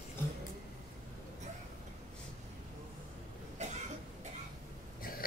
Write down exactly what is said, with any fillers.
(no speech)